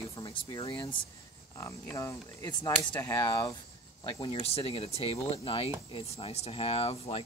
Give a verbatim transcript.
from experience. Um, you know, it's nice to have, like when you're sitting at a table at night, it's nice to have like